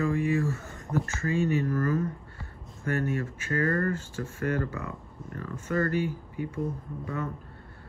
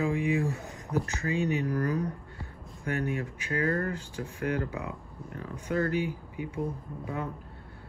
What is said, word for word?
Show you the training room. Plenty of chairs to fit about, you know, thirty people about.